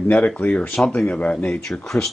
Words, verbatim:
magnetically or something of that nature, crystal